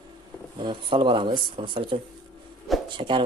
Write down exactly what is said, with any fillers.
Solib olamiz. Misol uchun shakar